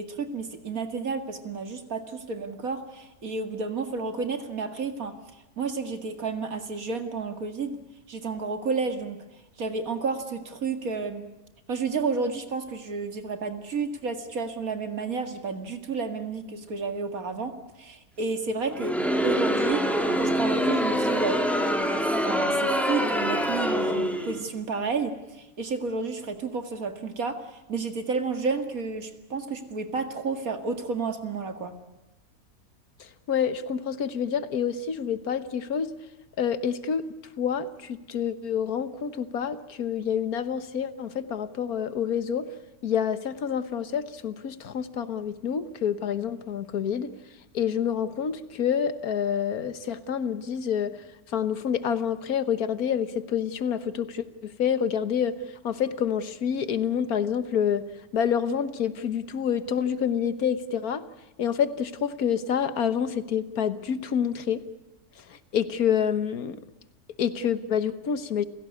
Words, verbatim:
trucs, mais c'est inatteignable parce qu'on n'a juste pas tous le même corps. Et au bout d'un moment, il faut le reconnaître. Mais après, enfin, moi, je sais que j'étais quand même assez jeune pendant le Covid. J'étais encore au collège, donc j'avais encore ce truc. euh, Enfin, je veux dire, aujourd'hui, je pense que je ne vivrais pas du tout la situation de la même manière. Je n'ai pas du tout la même vie que ce que j'avais auparavant. Et c'est vrai qu'aujourd'hui, quand je prends le recul, je me dis, ouais, enfin, c'est fou de me mettre dans une position pareille. Et je sais qu'aujourd'hui, je ferais tout pour que ce soit plus le cas. Mais j'étais tellement jeune que je pense que je pouvais pas trop faire autrement à ce moment-là, quoi. Ouais, je comprends ce que tu veux dire. Et aussi, je voulais te parler de quelque chose. Euh, est-ce que toi, tu te rends compte ou pas qu'il y a une avancée en fait par rapport euh, au réseau? Il y a certains influenceurs qui sont plus transparents avec nous que par exemple pendant le Covid. Et je me rends compte que euh, certains nous disent, euh, enfin nous font des avant-après, regardez avec cette position la photo que je fais, regardez euh, en fait comment je suis et nous montrent par exemple euh, bah, leur ventre qui est plus du tout euh, tendu comme il était, et cetera. Et en fait, je trouve que ça, avant, c'était pas du tout montré. Et que, euh, et que bah, du coup, on s'imagine